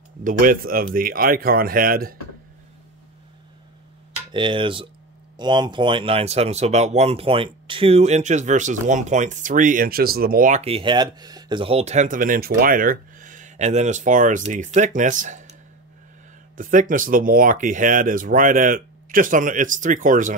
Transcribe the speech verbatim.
The width of the icon head is one point nine seven, so about one point two inches versus one point three inches. So the Milwaukee head is a whole tenth of an inch wider. And then as far as the thickness, the thickness of the Milwaukee head is right at just under, it's three quarters of an